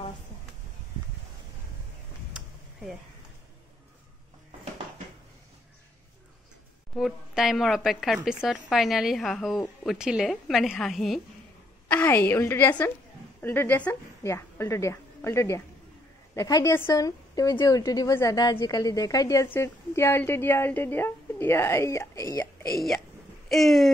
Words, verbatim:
Nossa. বহুত টাইমৰ অপেক্ষাৰ পিছত ফাইনালি হাহু উঠিলে মানে হাঁহি আই উল্টো দিয়াচোন উল্টো দিয়াচোন দিয়া উল্টো দিয়া উল্টো দিয়া দেখাই দিয়াচোন তুমি যে উল্টো দিব জানা আজিকালি দেখাই দিয়াচোন দিয়া উল্টো দিয়া উল্টো দিয়া দিয়া এয়া এয়া এয়া